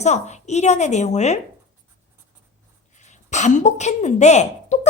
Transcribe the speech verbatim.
그래서 일 연의 내용을 반복했는데 똑같은